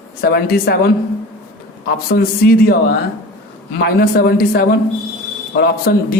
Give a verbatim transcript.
seventy seven, option C दिया हुआ है माइनस सेवेंटी सेवन और ऑप्शन डी